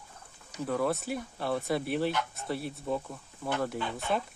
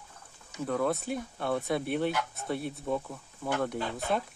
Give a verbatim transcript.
дорослі, а оце білий стоїть збоку, молодий гусак.